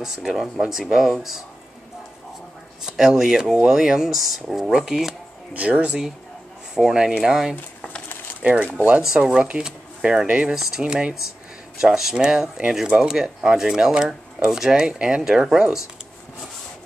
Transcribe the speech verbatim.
That's a good one. Muggsy Bogues. Elliott Williams, rookie, jersey, four ninety-nine. Eric Bledsoe, rookie. Baron Davis, teammates. Josh Smith, Andrew Bogut, Andre Miller, O J, and Derrick Rose.